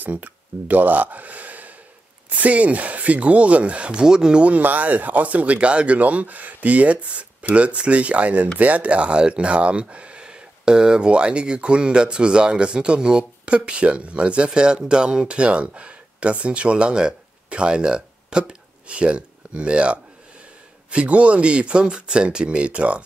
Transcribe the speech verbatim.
Dollar. Zehn Figuren wurden nun mal aus dem Regal genommen, die jetzt plötzlich einen Wert erhalten haben, äh, wo einige Kunden dazu sagen, das sind doch nur Püppchen. Meine sehr verehrten Damen und Herren, das sind schon lange keine Püppchen mehr. Figuren, die fünf Zentimeter,